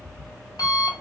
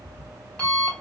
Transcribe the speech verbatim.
(no speech)